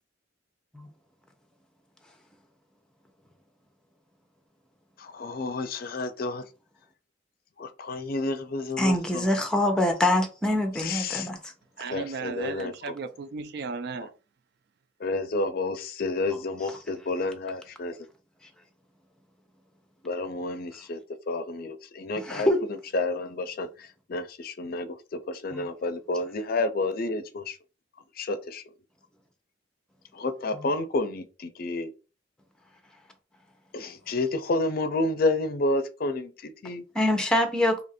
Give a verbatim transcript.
وای چقدر داد. برو پایین یه دقیقه بزن. انگیزه خوابه، قلب نمیبینه دلت. همین برده امشب یاکوز میشه یا نه؟ رضا با صدای زمختت بلند حرف نزن. برای مهم نیست چه اتفاقی میفته. اینا که هر کدوم شهروند باشن نقششون نگفته باشن اول بازی، هر بازی اجماعشون شاتشون. آقا تپان کنید دیگه. جدی خودمون روم زدیم باز کنیم دیدی؟ امشب یا